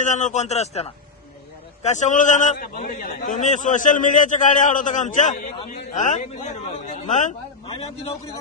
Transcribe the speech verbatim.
जाणार कोणत्या रस्त्यानं? कशामुळे जाणार? तुम्ही सोशल मीडियाच्या गाड्या अडवता का आमच्या? हा मग